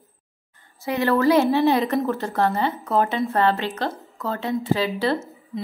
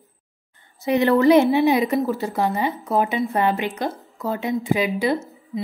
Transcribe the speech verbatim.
So இதில் உள்ள என்னென்ன இருக்குன்னு கொடுத்துருக்காங்க. Cotton fabric, cotton thread,